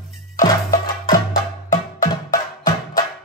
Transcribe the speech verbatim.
(no speech)